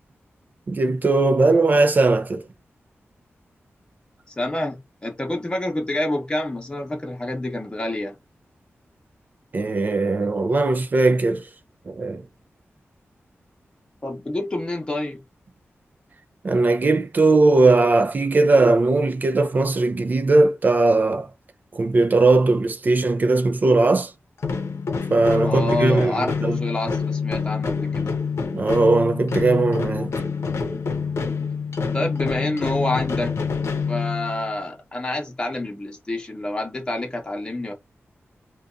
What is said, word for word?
جبته بقاله معايا سنة كده. سنة؟ انت كنت فاكر كنت جايبه بكام؟ بس انا فاكر الحاجات دي كانت غالية. إيه والله مش فاكر. إيه. طب جبته منين طيب؟ أنا جبته آه، في كده مول كده في مصر الجديدة بتاع كمبيوترات وبلاي ستيشن كده اسمه سوق العصر. فأنا كنت جايبه اه من عارفه سوق هناك. العصر، سمعت عنه قبل كده. اه أنا كنت جايبه من هناك. طيب بما انه هو عندك، فانا عايز اتعلم البلاي ستيشن، لو عديت عليك هتعلمني؟